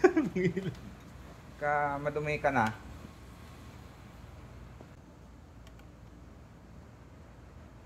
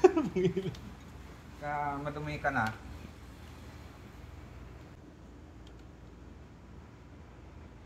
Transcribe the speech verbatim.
Ka madumi ka na.